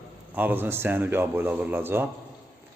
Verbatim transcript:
Ağzın hissəsini qəbul alınacaq.